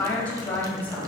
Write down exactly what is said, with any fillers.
prior to driving itself.